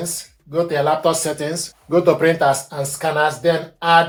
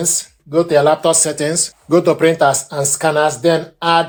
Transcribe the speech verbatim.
Go to your laptop settings, go to printers and scanners, then add